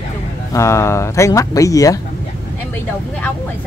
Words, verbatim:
À, thấy con mắt bị gì á? Em bị đụng cái ống rồi.